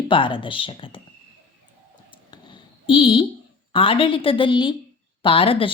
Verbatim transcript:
ಪಾರದರ್ಶಕತೆ. ಈ ಆಡಳಿತದಲ್ಲಿ ಪಾರದರ್ಶಕತೆ